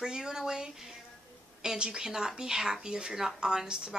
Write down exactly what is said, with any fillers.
for you in a way, and you cannot be happy if you're not honest about